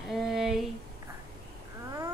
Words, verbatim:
ơi.